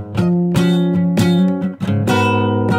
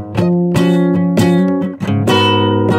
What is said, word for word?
(no speech)